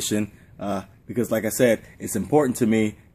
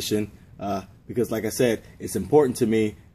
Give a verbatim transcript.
Uh, because like I said, it's important to me